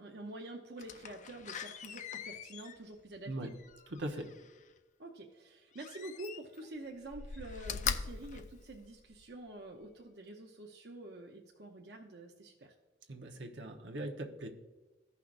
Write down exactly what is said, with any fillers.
un moyen pour les créateurs de faire toujours plus pertinent, toujours plus adapté. Oui, tout à fait. Ok. Merci beaucoup pour tous ces exemples de séries et toute cette discussion autour des réseaux sociaux et de ce qu'on regarde. C'était super. Et ben, ça a été un, un véritable plaisir.